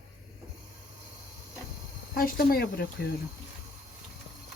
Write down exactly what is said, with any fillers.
Haşlamaya bırakıyorum.